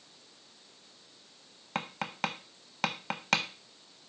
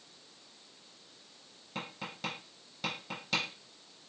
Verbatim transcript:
(no speech)